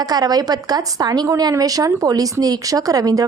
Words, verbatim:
या कारवाई पथकात स्थानिक गुन्हे अन्वेषण पोलीस निरीक्षक रवींद्र